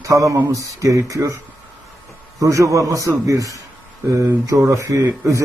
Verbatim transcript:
tanımamız gerekiyor. Rojava nasıl bir e, coğrafi özellik